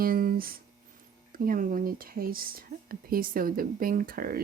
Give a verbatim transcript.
And I'm going to taste a piece of the bean curd.